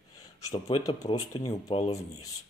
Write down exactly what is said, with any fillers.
чтобы это просто не упало вниз.